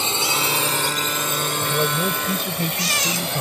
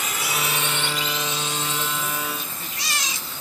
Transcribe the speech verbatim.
Like, more pizza patients.